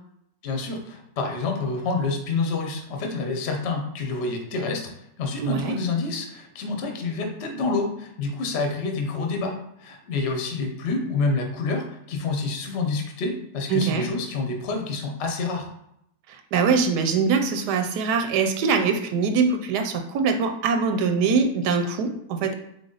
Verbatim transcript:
Bien sûr. Par exemple, on peut prendre le Spinosaurus. En fait, il y en avait certains qui le voyaient terrestre, et ensuite on a trouvé Ouais. des indices qui montraient qu'il vivait peut-être dans l'eau. Du coup, ça a créé des gros débats. Mais il y a aussi les plumes ou même la couleur qui font aussi souvent discuter parce que c'est des OK. choses qui ont des preuves qui sont assez rares. Bah ouais, j'imagine bien que ce soit assez rare. Et est-ce qu'il arrive qu'une idée populaire soit complètement abandonnée d'un coup, en fait?